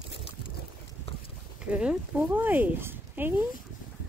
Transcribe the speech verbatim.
Good boys. Hey?